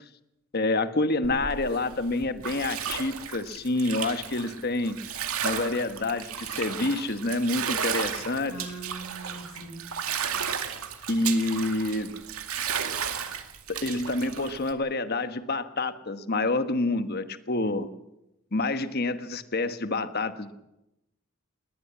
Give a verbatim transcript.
É, a culinária lá também é bem atípica, assim. Eu acho que eles têm uma variedade de ceviches, né, muito interessante. E eles também possuem uma variedade de batatas maior do mundo. É tipo mais de quinhentas espécies de batatas.